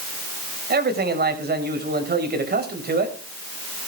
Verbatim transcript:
Everything in life is unusual until you get accustomed to it.